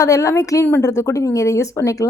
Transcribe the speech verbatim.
அது எல்லாமே க்ளீன் பண்ணுறதுக்கு கூட நீங்கள் இதை யூஸ் பண்ணிக்கலாம்.